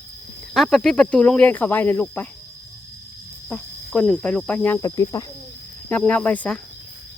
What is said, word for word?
อ่ะไปปิดประตูโรงเรียนเขาไว้นะลูกไปไปคนหนึ่งไปลูกไปย่างไปปิดไปงับงับไว้ซะ